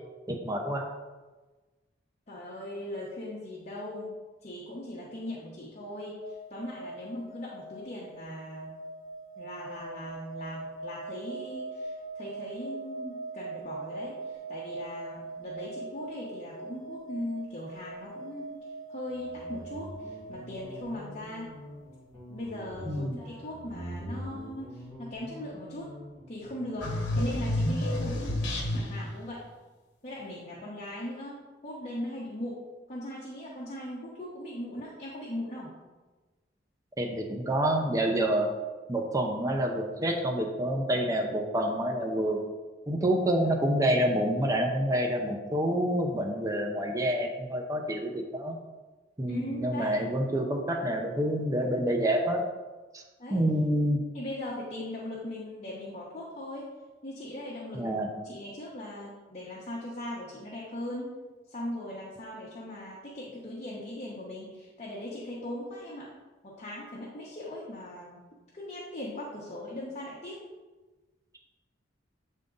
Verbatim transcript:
Tịch mỏi quá. Trời ơi, lời khuyên gì đâu. Chị cũng chỉ là kinh nghiệm của chị thôi. Tóm lại là nếu mà cứ động một túi tiền là là là là là là thấy thấy thấy cần phải bỏ rồi đấy. Tại vì là đợt đấy chị hút ấy thì là cũng hút ừm, kiểu hàng nó cũng hơi đắt một chút, mà tiền thì không làm ra. Bây giờ Ừ. dùng những cái thuốc mà nó nó kém chất lượng một chút thì không được. Thế nên là chị mới nghĩ thôi, thằng nào cũng vậy. Với lại mình là con gái nữa, hút lên nó hay bị mụn. Con trai chị nghĩ là con trai hút thuốc cũng bị mụn á, em có bị mụn không? Em thì cũng có dạo giờ, một phần á là vừa stress công việc của công ty nè, một phần á là vừa uống thuốc á, nó cũng gây ra mụn, với lại nó cũng gây ra một số bệnh về ngoài da, em cũng hơi khó chịu cái việc đó. Ừ, Ừ, nhưng mà đấy, em vẫn chưa có cách nào để hướng để để, để giải hết. Ừ, đấy. Thì bây giờ phải tìm động lực mình để mình bỏ thuốc thôi. Như chị đây, động lực à, của chị ngày trước là để làm sao cho da của chị nó đẹp hơn, xong rồi làm sao để cho mà tiết kiệm cái túi tiền ví tiền của mình. Tại để đấy chị thấy tốn quá em ạ, một tháng phải mất mấy triệu ấy mà cứ ném tiền qua cửa sổ vậy, đâm ra lại tiếc.